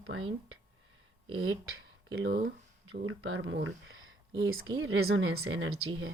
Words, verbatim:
Point eight kilo joule पर मोल, ये इसकी रेजोनेंस एनर्जी है।